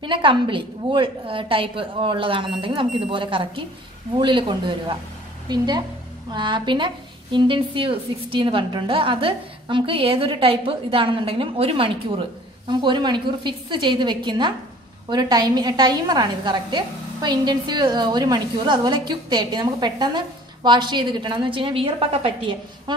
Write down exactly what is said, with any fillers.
പിന്നെ കമ്പിളി wool type ഉള്ളതാണെന്നുണ്ടെങ്കിൽ നമുക്ക് ഇതുപോലെ കറക്കി വൂളിൽ കൊണ്ടുവരിക. പിന്നെ പിന്നെ ഇൻറ്റൻസീവ് സിക്സ്റ്റി എന്ന് പറഞ്ഞിട്ടുണ്ട്. അത് നമുക്ക് ഏതൊരു ടൈപ്പ് ഇതാണെന്നുണ്ടെങ്കിലും ഒരു മണിക്കൂർ നമുക്ക് ഒരു മണിക്കൂർ ഫിക്സ് ചെയ്ത് വെക്കുന്ന ഒരു ടൈം ടൈമറാണ് ഇത് കറക്റ്റ്. അപ്പോൾ ഇൻറ്റൻസീവ് ഒരു മണിക്കൂർ. അതുപോലെ ക്യുക്ക് തേർട്ടി നമുക്ക് പെട്ടെന്ന് വാഷ് ചെയ്ത് കിട്ടണം എന്ന് വെച്ച് കഴിഞ്ഞാൽ വിയർപ്പൊക്കെ പറ്റിയ